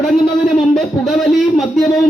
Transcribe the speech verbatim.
തുടങ്ങുന്നതിന് മുമ്പ് പുകവലി, മദ്യവും